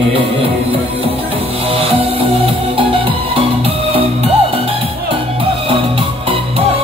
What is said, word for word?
(no speech)